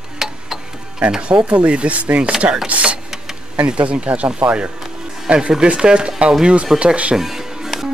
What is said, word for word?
and hopefully this thing starts and it doesn't catch on fire. And for this test, I'll use protection.